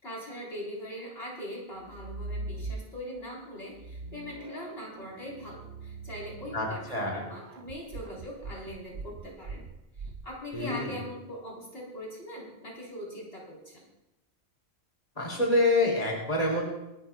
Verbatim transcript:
তাছাড়া ডেলিভারির আগে বা ভালোভাবে বিশ্বাস তৈরি না হলে পেমেন্ট ক্লিয়ার না করাটাই ভালো। চাইলে ওই আচ্ছা। প্ল্যাটফর্মের মাধ্যমেই যোগাযোগ আর লেনদেন করতে পারেন। আপনি কি হুম। আগে এমন প- অবস্থায় পড়েছিলেন নাকি শুধু চিন্তা করছেন? আসলে একবার এমন